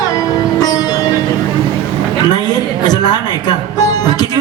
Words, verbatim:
नाही याचं लहान आहे का? किती